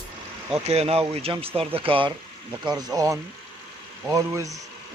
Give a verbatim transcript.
Okay, now we jump start the car. The car is on. Always